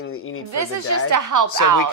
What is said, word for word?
that you need for this the day. This is just to help so out.